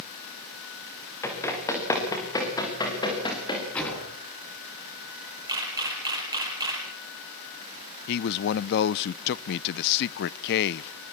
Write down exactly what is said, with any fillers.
He was one of those who took me to the secret cave.